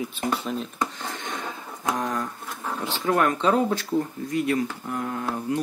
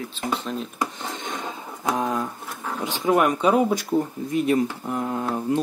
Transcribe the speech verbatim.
Смысла нет. А, раскрываем коробочку, видим а, внутрь.